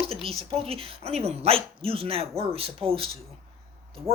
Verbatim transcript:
to be supposed to be. I don't even like using that word. Supposed to.